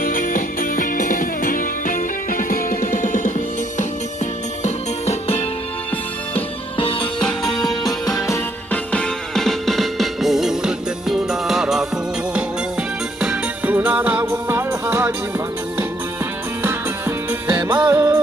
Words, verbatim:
오늘땐 누나라고 누나라고 말하지만 내 마음